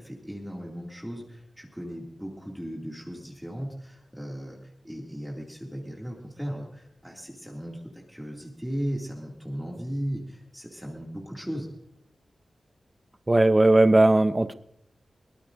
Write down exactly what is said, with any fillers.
fait énormément de choses, tu connais beaucoup de de choses différentes, heu et et avec ce bagage-là, au contraire, heu, bah, c'est ça montre ta curiosité, ça montre ton envie, ça ça montre beaucoup de choses. Ouais, ouais, ouais, ben, en tout